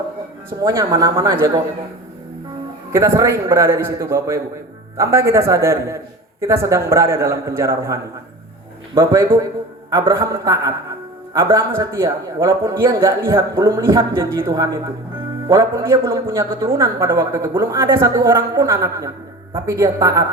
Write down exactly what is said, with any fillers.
semuanya aman-aman aja kok. Kita sering berada di situ Bapak Ibu. Tanpa kita sadari, kita sedang berada dalam penjara rohani. Bapak Ibu, Abraham taat, Abraham setia, walaupun dia nggak lihat, belum lihat janji Tuhan itu. Walaupun dia belum punya keturunan pada waktu itu, belum ada satu orang pun anaknya, tapi dia taat.